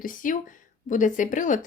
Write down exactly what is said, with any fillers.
сів, буде цей прилад